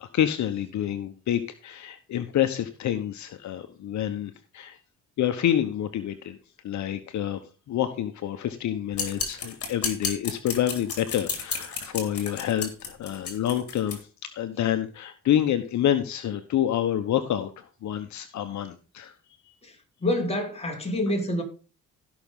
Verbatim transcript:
occasionally doing big, impressive things uh, when you are feeling motivated, like uh, walking for fifteen minutes every day, is probably better for your health uh, long term uh, than doing an immense uh, two hour workout once a month. Well, that actually makes a lot.